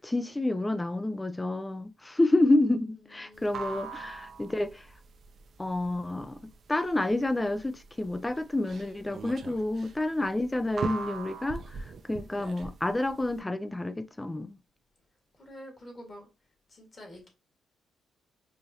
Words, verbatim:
진심이 우러나오는 거죠. 그러고 이제 어 딸은 아니잖아요. 솔직히 뭐 딸 같은 며느리라고 그렇죠. 해도 딸은 아니잖아요, 형님 우리가. 그러니까 네네. 뭐 아들하고는 다르긴 다르겠죠. 뭐. 그래, 그리고 막 진짜 애기,